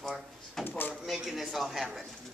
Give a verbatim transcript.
for, for making this all happen.